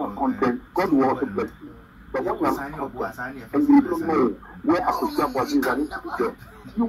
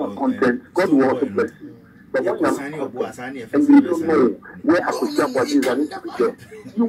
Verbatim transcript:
content, God will also bless you. But when you're and you don't know where I could jump what is, I need to get you